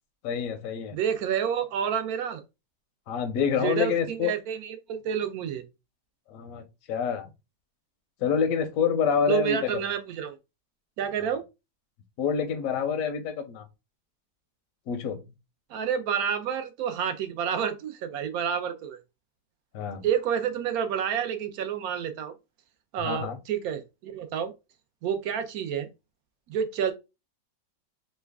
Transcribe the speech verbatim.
सही है सही है। देख रहे हो ऑरा मेरा? हाँ देख रहा हूँ रिडल्स लेकिन किंग इसको। ऐसे नहीं बोलते लोग मुझे। अच्छा चलो, लेकिन स्कोर बराबर है लो अभी मेरा तक टर्न है, मैं पूछ रहा हूँ। क्या कह रहे हो? हाँ स्कोर लेकिन बराबर है अभी तक अपना। पूछो। अरे बराबर तो, हाँ ठीक, बराबर तो है भाई, बराबर तो है। हाँ एक वैसे तुमने गड़बड़ाया, लेकिन चलो मान लेता हूँ। हाँ अ, हाँ। ठीक है, ये बताओ, वो क्या चीज है जो चल